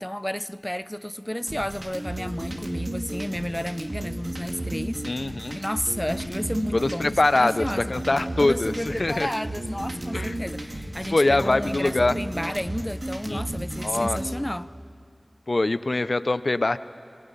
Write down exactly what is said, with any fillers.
Então agora esse do Périx eu tô super ansiosa. Vou levar minha mãe comigo, assim, a minha melhor amiga, nós vamos nós três. Uhum. E nossa, acho que vai ser muito Todas bom. Todas preparadas pra cantar todas. Todas super preparadas, nossa, com certeza. A gente Pô, e a vibe um do lugar. Open bar ainda, então, nossa, vai ser nossa. sensacional. Pô, ir pra um evento open bar